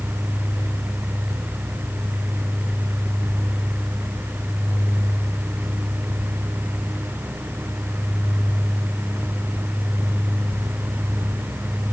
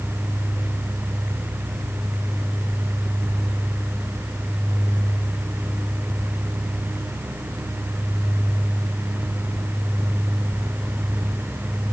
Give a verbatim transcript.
(no speech)